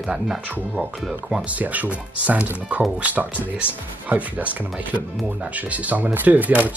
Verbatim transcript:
that natural rock look once the actual sand and the coral stuck to this. Hopefully that's going to make it look more natural. So I'm going to do it with the other